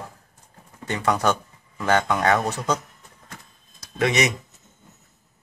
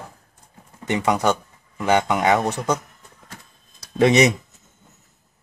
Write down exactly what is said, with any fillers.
tìm phần thực và phần ảo của số thức. Đương nhiên